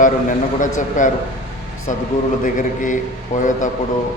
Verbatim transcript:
నిన్న కూడా చెప్పారు, సద్గురుల దగ్గరికి పోయేటప్పుడు